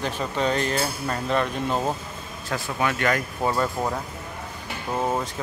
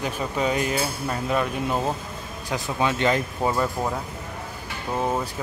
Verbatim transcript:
देख सकते हैं ये महिंद्रा अर्जुन नोवो छः सौ पाँच D I four by four है। तो इसके